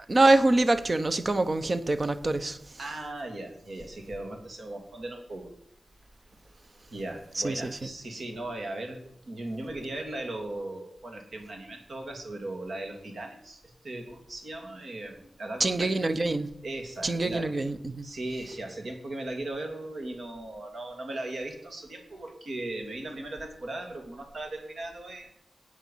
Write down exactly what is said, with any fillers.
No, es un live action, así como con gente, con actores. Ah, ya, ya, ya, sí que de repente se me confunden un poco. Ya, Sí, buena. sí, sí. Sí, sí, no, eh, a ver, yo, yo me quería ver la de los. Bueno, este es un anime en todo caso, pero la de los titanes. Este, ¿cómo se llama? Eh, Attack on Shingeki no Titan. Kyojin. Esa, Shingeki no claro. Kyojin. Ujú. Sí, sí, hace tiempo que me la quiero ver y no, no, no me la había visto en su tiempo porque me vi la primera temporada, pero como no estaba terminada todavía,